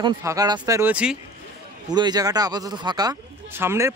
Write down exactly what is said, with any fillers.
এখন ফাঁকা রাস্তায় রয়েছি, পুরো এই জায়গাটা আপাতত ফাঁকা। সামনের